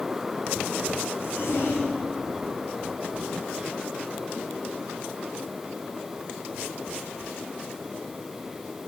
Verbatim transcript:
(no speech)